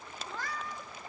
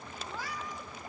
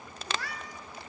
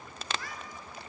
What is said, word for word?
(no speech)